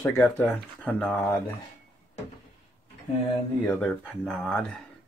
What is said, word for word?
I got the panade and the other panade.